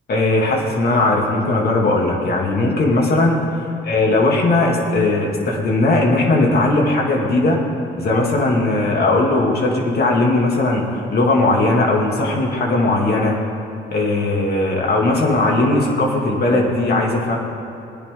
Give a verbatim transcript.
آه، حاسس ان انا عارف، ممكن اجرب اقول لك. يعني ممكن مثلا آه، لو احنا است- آه، استخدمناه ان احنا نتعلم حاجه جديده، زي مثلا آه، اقول له شات جي بي تي علمني مثلا لغه معينه، او انصحني بحاجه معينه، آه، او مثلا علمني ثقافه البلد دي عايز افهم.